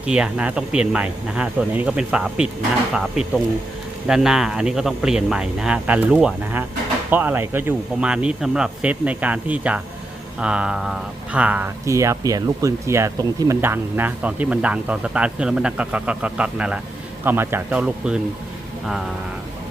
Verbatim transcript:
เกียร์นะต้องเปลี่ยนใหม่นะฮะส่วนอันนี้ก็เป็นฝาปิดนะฮะฝาปิดตรงด้านหน้าอันนี้ก็ต้องเปลี่ยนใหม่นะฮะกันรั่วนะฮะเพราะอะไรก็อยู่ประมาณนี้สำหรับเซตในการที่จะผ่าเกียร์เปลี่ยนลูกปืนเกียร์ตรงที่มันดังนะตอนที่มันดังตอนสตาร์ทขึ้นแล้วมันดังกักกักกักกักนั่นแหละก็มาจากเจ้าลูกปืน